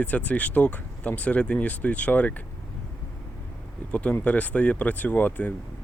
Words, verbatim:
Цей шток, там всередині стоїть шарик, і потім перестає працювати.